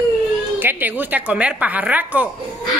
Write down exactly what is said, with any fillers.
¿Qué te gusta comer, pajarraco?